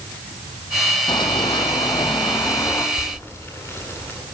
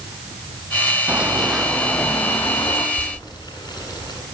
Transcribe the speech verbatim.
(no speech)